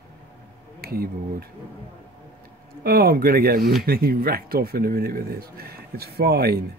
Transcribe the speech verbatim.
keyboard. Oh, I'm going to get really racked off in a minute with this. It's fine.